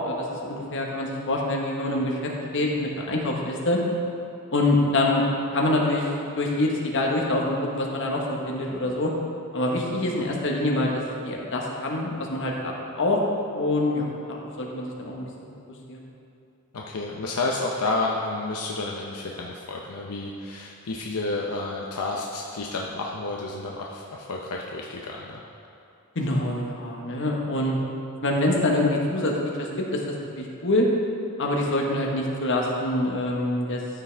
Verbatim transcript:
Das ist ungefähr kann man sich vorstellen, wie wenn man im Geschäft steht mit 'ner Einkaufsliste und dann kann man natürlich durch jedes Regal durchlaufen und gucken, was man da noch so findet oder so. Aber wichtig ist in erster Linie mal, dass die App das kann, was man halt grad braucht und ja, darauf sollte man sich dann auch 'n bisschen fokussieren. Okay, und das heißt, auch daran misst du dann im Endeffekt deinen Erfolg, ne? Wie wie viele, äh, Tasks, die ich damit machen wollte, sind dann erf erfolgreich durchgegangen, ne? Genau, ja, ne? Und ich meine, wenn's dann irgendwie Zusatzfeatures gibt, ist das natürlich cool, aber die sollten halt nicht zu Lasten, ähm, des